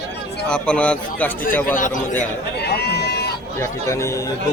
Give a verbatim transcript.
आपण आज काष्टीच्या बाजारामध्ये आहे. या ठिकाणी